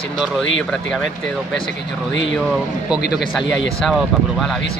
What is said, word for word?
Haciendo rodillo prácticamente, dos veces que he hecho rodillo, un poquito que salía ayer sábado para probar la bici.